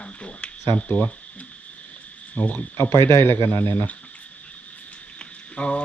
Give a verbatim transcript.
สามตัวสามตัวเอาเอาไปได้แล้วกันนะเนี่ยนะ